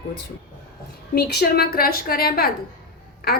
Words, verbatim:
શકો છો. મિક્સરમાં ક્રશ કર્યા બાદ આ